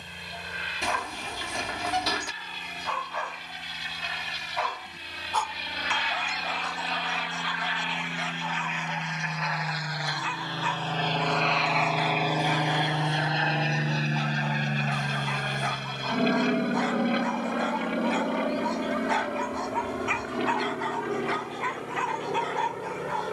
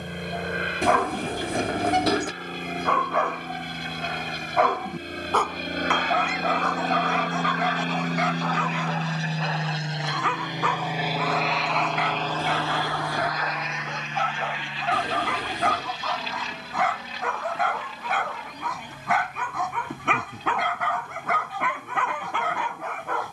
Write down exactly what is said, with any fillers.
(no speech)